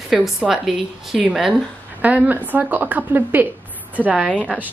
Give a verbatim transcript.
feel slightly human. Um, so I got a couple of bits today. Actually,